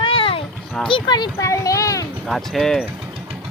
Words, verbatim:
কি করে পারলেন? গাছে